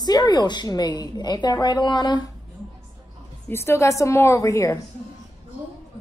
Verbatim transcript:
cereal she made. Ain't that right, Alana? You still got some more over here.